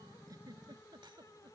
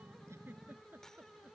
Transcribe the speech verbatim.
(no speech)